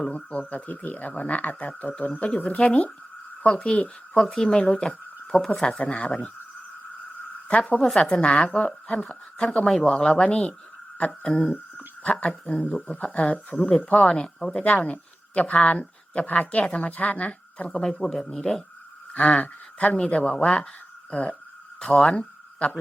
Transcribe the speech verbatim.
หลวงปู่กับทิฏฐิอวนะอัตตาตัวตนก็อยู่กันแค่นี้พวกที่พวกที่ไม่รู้จักพบพุทธศาสนาบะนี่ถ้าพบพุทธศาสนาก็ท่านท่านก็ไม่บอกเราว่านี่อันพระอันสมเด็จพ่อเนี่ยพระพุทธเจ้าเนี่ยจะพาจะพาแก้ธรรมชาตินะท่านก็ไม่พูดแบบนี้ได้อ่าท่านมีแต่บอกว่าเอ่อถอน